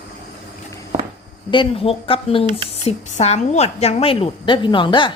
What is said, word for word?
เด่นหกกับหนึ่งสิบสามงวดยังไม่หลุดเด้อพี่น้องเด้อ